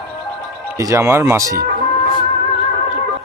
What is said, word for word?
এই যে আমার মাসি।